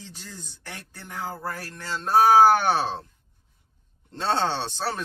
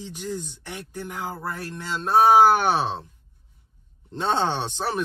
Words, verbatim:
He just acting out right now. No. No, something